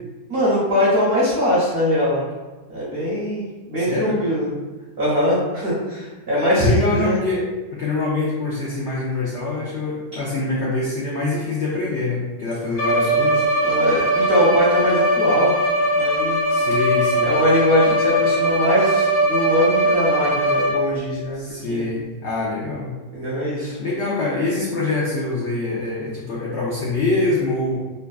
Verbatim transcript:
Mano, o Python é o mais fácil, na real. É bem, bem Sério? tranquilo. Aham. É mais É legal simples, já, né? porque, porque normalmente, por ser assim, mais universal, eu acho, assim, na minha cabeça seria mais difícil de aprender, né? Porque dá pra fazer várias coisas. É, então, o Python é mais atual. Aí Sei, é sei, uma linguagem que se aproxima mais do humano do que da máquina, como eu disse, né? Porque sei. Ah, legal. ainda é isso. Legal, cara. E esses projetos seus aí, é, é, tipo, é pra você mesmo?